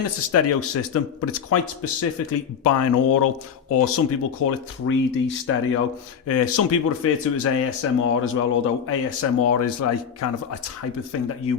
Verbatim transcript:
It's a stereo system, but it's quite specifically binaural, or some people call it three D stereo. Uh, some people refer to it as A S M R as well, although A S M R is like kind of a type of thing that you